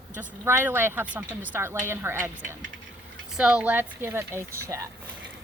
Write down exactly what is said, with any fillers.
just right away have something to start laying her eggs in. So let's give it a check.